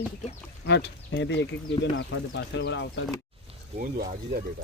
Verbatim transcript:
હા, અહીંયાથી એક એક બે બે નાખવા દે, પાછળ વાળા આવતા જ કોણ વાગી જાય બેટા.